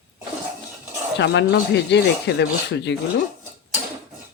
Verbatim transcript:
সামান্য ভেজে রেখে দেবো সুজিগুলো।